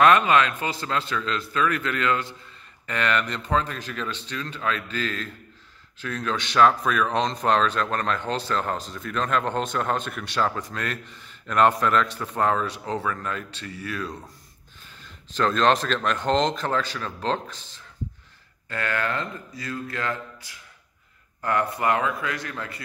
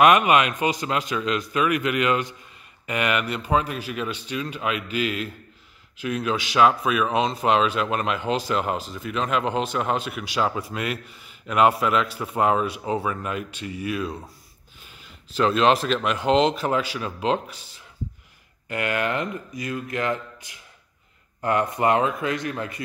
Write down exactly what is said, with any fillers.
Online full semester is thirty videos, and the important thing is you get a student I D so you can go shop for your own flowers at one of my wholesale houses. If you don't have a wholesale house, you can shop with me, and I'll FedEx the flowers overnight to you. So you also get my whole collection of books, and you get uh, Flower Crazy, my